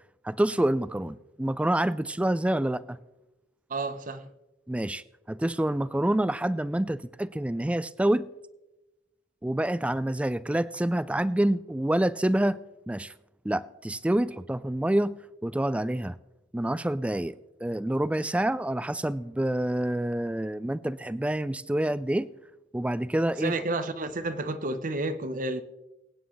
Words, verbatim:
هتسلق المكرونه. المكرونه عارف بتسلقها ازاي ولا لا؟ اه صح. ماشي، هتسلق المكرونه لحد ما انت تتاكد ان هي استوت وبقت على مزاجك، لا تسيبها تعجن ولا تسيبها ناشفه، لا تستوي تحطها في الميه وتقعد عليها من عشر دقايق آه، لربع ساعه على حسب آه، ما انت بتحبها هي مستويه قد ايه. وبعد كده ثانيه ايه؟ كده عشان أنا نسيت، انت كنت قلت لي ايه كنت